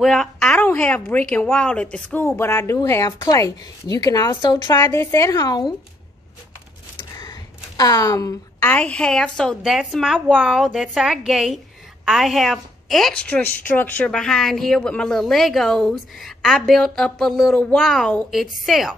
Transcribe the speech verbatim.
Well, I don't have brick and wall at the school, but I do have clay. You can also try this at home. Um, I have, so that's my wall. That's our gate. I have extra structure behind here with my little Legos. I built up a little wall itself.